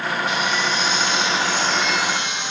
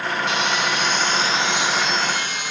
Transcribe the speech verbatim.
(no speech)